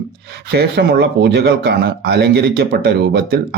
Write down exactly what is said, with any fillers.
ശേഷമുള്ള പൂജകൾക്കാണ് അലങ്കരിക്കപ്പെട്ട രൂപത്തിൽ